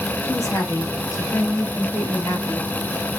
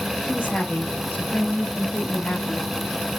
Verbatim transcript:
He was happy, supremely, completely happy.